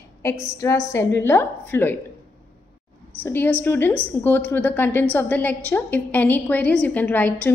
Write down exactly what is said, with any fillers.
extracellular fluid. So dear students, go through the contents of the lecture. If any queries, you can write to me.